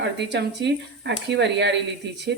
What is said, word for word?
અડધી ચમચી આખી વરિયાળી લીધી છે,